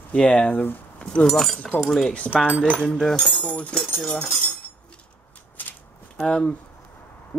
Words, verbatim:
yeah, the, the rust has probably expanded and uh, caused it to uh, um,